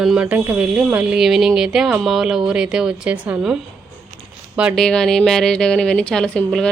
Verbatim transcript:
అనమాట. ఇంకా వెళ్ళి మళ్ళీ ఈవినింగ్ అయితే అమ్మ వాళ్ళ ఊరైతే వచ్చేసాను. బర్త్డే కానీ మ్యారేజ్ డే కానీ ఇవన్నీ చాలా సింపుల్గా